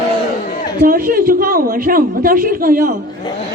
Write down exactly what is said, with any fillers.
早睡就告我上，我早睡个要。